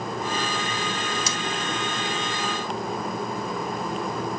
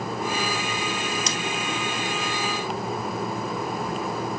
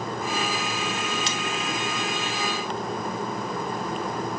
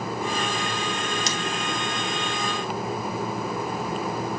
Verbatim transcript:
(no speech)